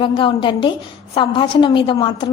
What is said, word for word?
ఉండండి. సంభాషణ మీద మాత్రం